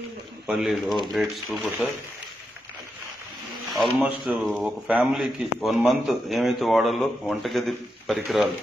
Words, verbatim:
పల్లీలు. Great, super sir. Almost ఒక ఫ్యామిలీకి వన్ మంత్ ఏమైతే వాడాలో వంటగది పరికరాలు